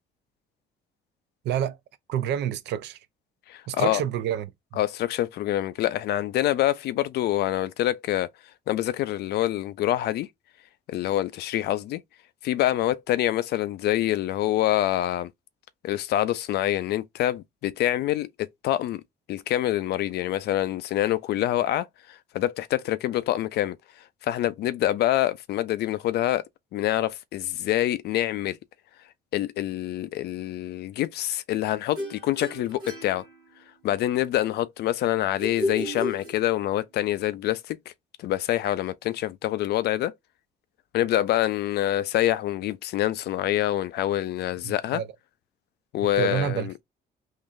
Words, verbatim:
لا لا، بروجرامنج ستراكشر، ستراكشر اه بروجرامنج. اه structure programming. لا احنا عندنا بقى في برضو، انا قلت لك آه، انا بذاكر اللي هو الجراحة دي، اللي هو التشريح قصدي. في بقى مواد تانية مثلا زي اللي هو الاستعاضة الصناعية، ان انت بتعمل الطقم الكامل للمريض. يعني مثلا سنانه كلها واقعة، فده بتحتاج تركب له طقم كامل. فاحنا بنبدأ بقى في المادة دي بناخدها، بنعرف ازاي نعمل ال ال الجبس اللي هنحط يكون شكل البق بتاعه. بعدين نبدأ نحط مثلا عليه زي شمع كده ومواد تانية زي البلاستيك تبقى سايحة، ولما بتنشف بتاخد الوضع ده. ونبدأ بقى نسيح ونجيب سنان صناعية ونحاول لا نلزقها. لا، و بتبقى لونها بل